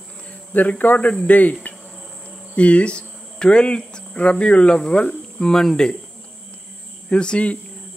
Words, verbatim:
The recorded date is twelfth Rabiul Awwal, Monday. You see,